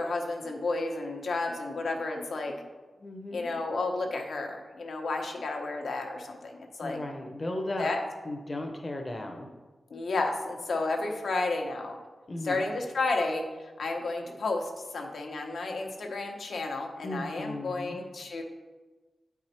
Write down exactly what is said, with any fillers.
their husbands and boys and jobs and whatever. It's like, mm-hmm. you know, oh, look at her. You know, why she got to wear that or something. It's like. Right. Build up that, and don't tear down. Yes. And so every Friday now, mm-hmm. starting this Friday, I am going to post something on my Instagram channel, and mm-hmm. I am going to